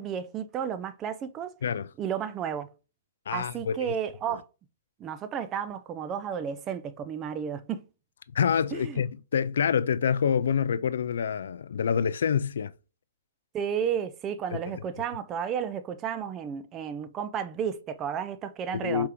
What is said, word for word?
viejito, los más clásicos, claro. y lo más nuevo. Ah, Así que, buenísimo. oh, nosotros estábamos como dos adolescentes con mi marido. Ah, sí, que te- claro, te trajo buenos recuerdos de la, de la adolescencia. Sí, sí, cuando los escuchábamos, todavía los escuchábamos en, en Compact Disc, ¿te acordás? Estos que eran Sí, redonditos